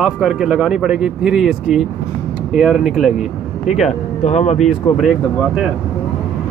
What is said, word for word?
साफ़ करके लगानी पड़ेगी, फिर ही इसकी एयर निकलेगी। ठीक है, तो हम अभी इसको ब्रेक दबवाते हैं।